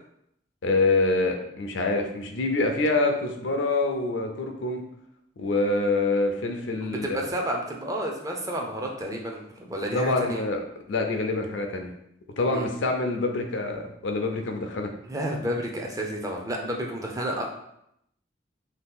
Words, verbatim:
آه، مش عارف، مش دي بيبقى فيها كزبرة وكركم وفلفل؟ بتبقى سبع بتبقى اه اسمها السبع بهارات تقريبا، ولا دي حاجة طبعا تانية؟ آه، لا دي غالبا حاجة تانية. وطبعا امم بستعمل بابريكا ولا بابريكا مدخنة. لا بابريكا اساسي طبعا، لا بابريكا مدخنة.